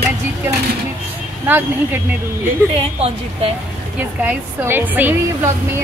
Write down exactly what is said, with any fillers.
मैं जीत कर हम नाक नहीं कटने दूंगी। देखते हैं कौन जीतता है। यस गाइस, सो बने रहिए व्लॉग में।